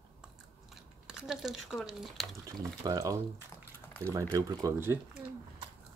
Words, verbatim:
혼자 쌤 죽어버렸네. 되게 이빨. 아우, 애들 많이 배고플 거야, 그지? 응.